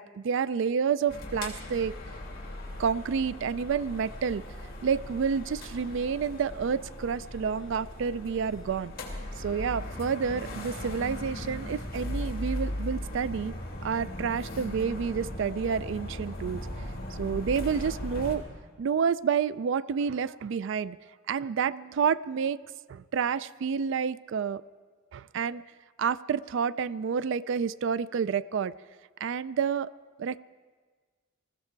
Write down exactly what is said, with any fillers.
There are layers of plastic, concrete, and even metal like will just remain in the earth's crust long after we are gone. So yeah, further the civilization, if any, we will, will study our trash the way we just study our ancient tools. So they will just know know us by what we left behind, and that thought makes trash feel like uh, an afterthought and more like a historical record. And the rec-